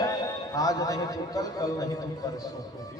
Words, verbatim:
आज नहीं तो कल, कल नहीं तो परसों।